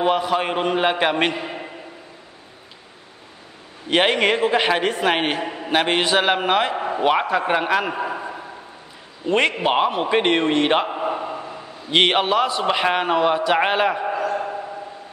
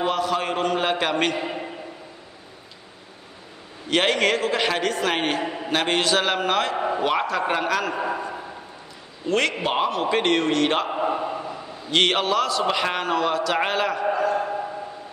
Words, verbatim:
wa khairun laka min. Và ý nghĩa của cái hadith này nè, Nabi Sallam nói quả thật rằng anh quyết bỏ một cái điều gì đó vì Allah subhanahu wa ta'ala